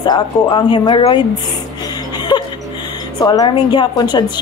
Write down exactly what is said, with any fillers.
sa ako ang hemorrhoids. So alarming gihapon siya